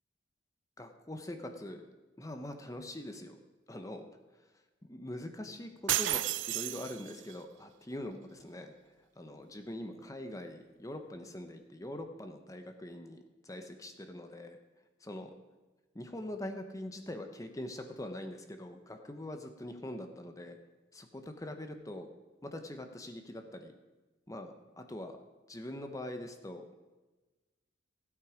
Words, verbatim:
学校生活、まあまあ楽しいですよ。あの、難しいこともいろいろあるんですけど、あ、っていうのもですね、あの、自分今海外、ヨーロッパに住んでいて、ヨーロッパの大学院に在籍してるので、その、日本の大学院自体は経験したことはないんですけど、学部はずっと日本だったので、そこと比べると、また違った刺激だったり、まあ、あとは自分の場合ですと、